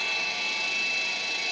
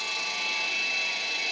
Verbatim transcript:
(no speech)